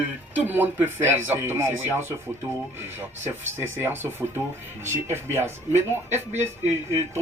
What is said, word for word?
tout le monde peut faire Exactement, ces, ces oui. séances photo, ces, ces séances photo mm. chez F B S. Maintenant, F B S, euh, euh,